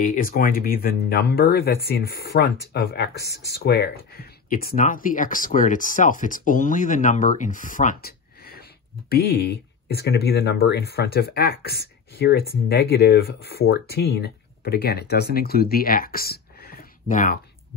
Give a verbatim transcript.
is going to be the number that's in front of x squared. It's not the x squared itself, it's only the number in front. B is going to be the number in front of x. Here it's negative fourteen, but again, it doesn't include the x. Now,